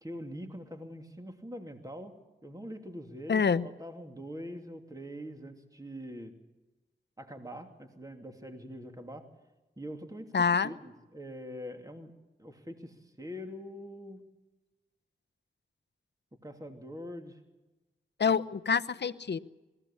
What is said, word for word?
que eu li quando eu estava no ensino fundamental. Eu não li todos eles, É. faltavam dois ou três antes de acabar, antes da, da série de livros acabar, e eu totalmente esqueci Tá. deles. É, é um, é o feiticeiro, o caçador de... É o, o caça-feitiço.